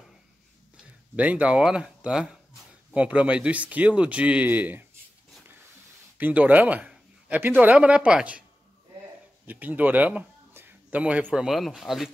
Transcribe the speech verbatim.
Bem da hora, tá? Compramos aí do esquilo de Pindorama. É Pindorama, né, Paty? É. De Pindorama. Estamos reformando. Ali